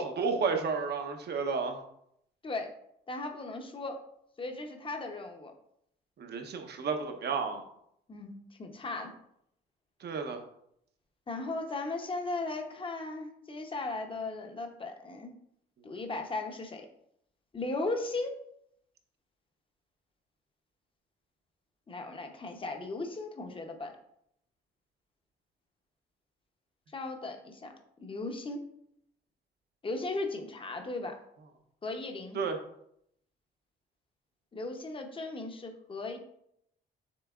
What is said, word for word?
好多坏事儿让人觉得。对，但他不能说，所以这是他的任务。人性实在不怎么样。嗯，挺差的。对的。然后咱们现在来看接下来的人的本，赌一把下个是谁？流星。来，我们来看一下流星同学的本。稍等一下，流星，流星是警察对吧？何意林。对。流星的真名是何